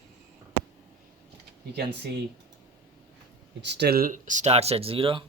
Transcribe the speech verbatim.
you can see it still starts at zero.